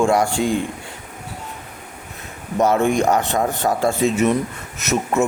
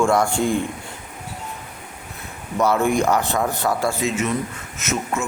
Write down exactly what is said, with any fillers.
রাশি বারোই আষাঢ় সাতাশে জুন শুক্র